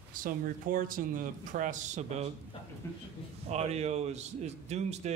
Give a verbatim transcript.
some reports in the press about audio is, is doomsday